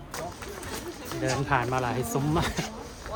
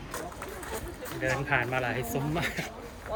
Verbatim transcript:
เดินผ่านมาหลายซุ้มมาก